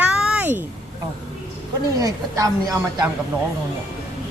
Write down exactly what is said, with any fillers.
ได้ก็นี่ไงก็จำนี่เอามาจำกับน้องเขาเนี่ย